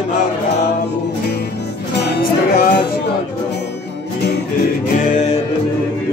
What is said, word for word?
Marabu, straciła drogi, nigdy nie był.